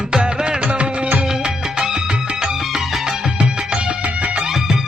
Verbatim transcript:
சரணம்